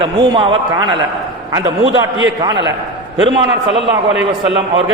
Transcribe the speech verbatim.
மூமாவை காணல, அந்த மூதாட்டியை காணல. பெருமானார் ஸல்லல்லாஹு அலைஹி வஸல்லம் அவர்கள்